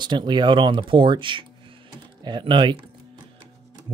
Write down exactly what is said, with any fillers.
Constantly out on the porch at night